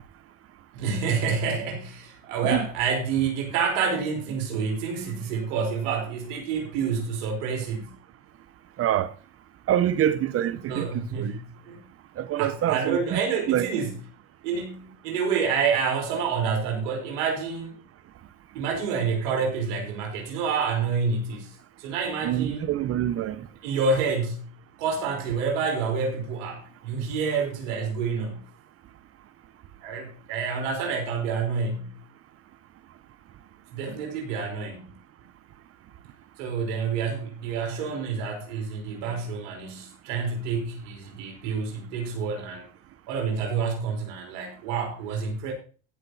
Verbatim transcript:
Well, I, the the character didn't think so. He thinks it is a cause. In fact, he's taking pills to suppress it. Ah, how will you get gift and you taking No, pills for it? I can I, understand. I So don't know. I know the thing like is, in in a way, I I somehow understand because imagine imagine you're in a crowded place like the market. You know how annoying it is. So now mm, imagine everybody mind. in your head constantly wherever you are where people are, you hear everything that is going on. I, I understand that it can be annoying. It definitely be annoying. So then we are we are shown is that he's in the bathroom and he's trying to take his the pills. He takes one and one of the interviewers comes in and like, wow, he was impressed.